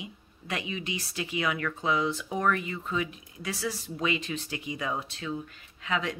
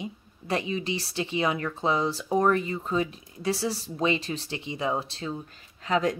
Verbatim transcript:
that you de-sticky on your clothes, or you could, this is way too sticky though, to have it